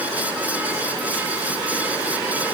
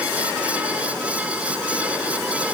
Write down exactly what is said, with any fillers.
(no speech)